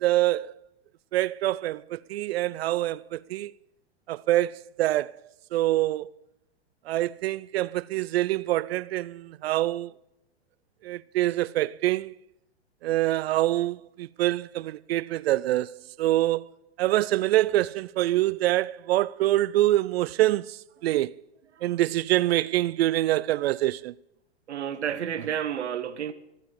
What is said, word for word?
the effect of empathy and how empathy affects that. So I think empathy is really important in how it is affecting uh, how people communicate with others. So I have a similar question for you: that what role do emotions play in decision making during a conversation? Mm, definitely, I'm uh, looking.